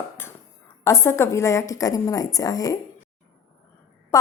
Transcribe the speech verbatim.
असं कवीला या ठिकाणी म्हणायचे आहे.